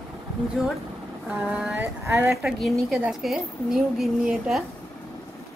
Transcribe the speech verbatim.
জোর। আর একটা গিন্নিকে দেখে, নিউ গিন্নি এটা,